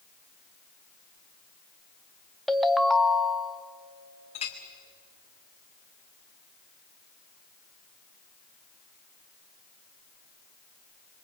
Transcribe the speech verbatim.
(no speech)